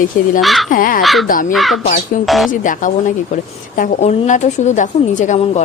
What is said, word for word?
দেখিয়ে দিলাম। হ্যাঁ, এত দামি একটা পারফিউম কিনেছি, দেখাবো না কি করে। দেখো ওড়নাটা শুধু দেখো নিচে কেমন